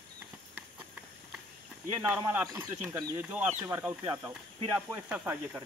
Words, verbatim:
ये नॉर्मल आप स्ट्रेचिंग कर लीजिए जो आपसे वर्कआउट पे आता हो। फिर आपको एक्सरसाइज करनी